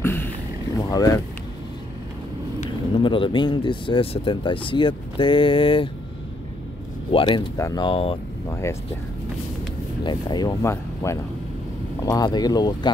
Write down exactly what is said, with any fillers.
Vamos a ver. El número de B I N dice setenta y siete cuarenta. No, no es este. Le caímos mal. Bueno, vamos a seguirlo buscando.